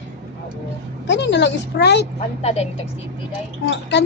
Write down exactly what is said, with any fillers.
Kanina lang Sprite. Fanta din City dai.